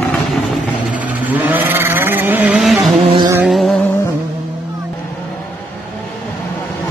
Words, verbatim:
(no speech)